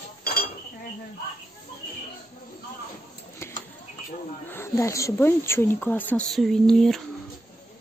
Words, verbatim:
Дальше будем, что не классно, сувенир.